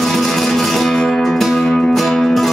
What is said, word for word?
(no speech)